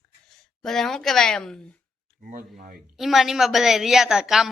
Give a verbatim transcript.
બધા શું કહેવાય એમ ઈમાન ઈમાં બધા રહ્યા હતા કામ